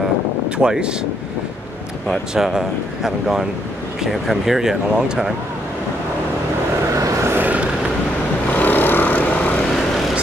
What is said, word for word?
uh, twice, but uh, haven't gone, can't come here yet in a long time.